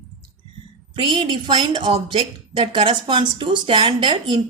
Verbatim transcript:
Predefined object that corresponds to standard input